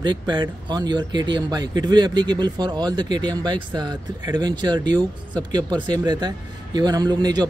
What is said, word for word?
brake pad on your K T M bike. It will be applicable for all the K T M bikes, uh, Adventure, Duke, सबके ऊपर same रहता है. Even हम लोग ने जो